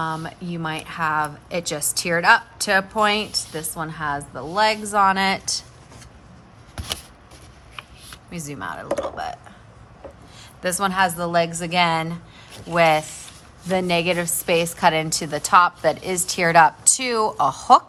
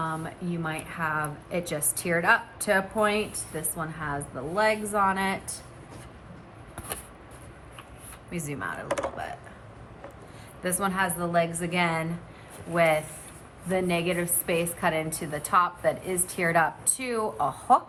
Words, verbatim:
Um, you might have it just tiered up to a point. This one has the legs on it. Let me zoom out a little bit. This one has the legs again with the negative space cut into the top that is tiered up to a hook.